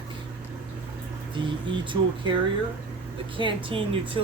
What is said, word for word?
the E-Tool carrier, the Canteen utility